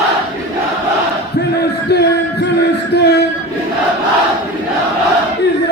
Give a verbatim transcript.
ফিলিস্তিন ফিলিস্তিন